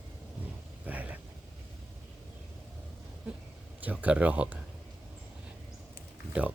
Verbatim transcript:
ไปละเจ้ากระรอกดอก